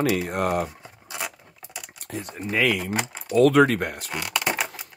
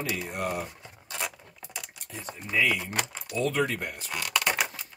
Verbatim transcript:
funny, uh, his name, Old Dirty Bastard,